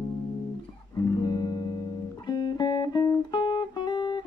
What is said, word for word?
(no speech)